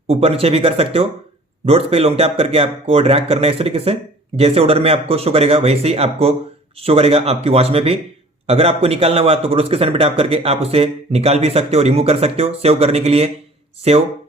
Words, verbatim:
ऊपर नीचे भी कर सकते हो। डॉट्स पे लॉन्ग टैप करके आपको ड्रैग करना है इस तरीके से, जैसे ऑर्डर में आपको शो करेगा वैसे ही आपको शो करेगा आपकी वॉच में भी। अगर आपको निकालना हुआ तो क्रॉस के साइन पे टैप करके आप उसे निकाल भी सकते हो, रिमूव कर सकते हो। सेव करने के लिए सेव